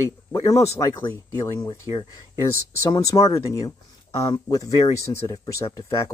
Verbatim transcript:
What you're most likely dealing with here is someone smarter than you, um, with very sensitive perceptive faculty.